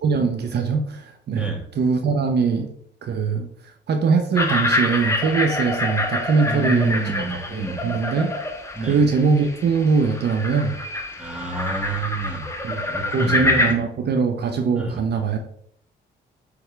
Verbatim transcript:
오 년 기사죠. 네, 네. 두 사람이 그 활동했을 당시에 케이비에스에서 다큐멘터리를 찍었는데 그 제목이 풍부였더라고요. 아, 그 제목을 아마 그대로 가지고 갔나 봐요.